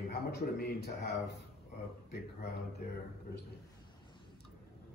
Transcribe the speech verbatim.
How much would it mean to have a big crowd there Thursday?